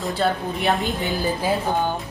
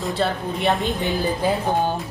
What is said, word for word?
दो चार पूरियाँ भी बेल लेते हैं। तो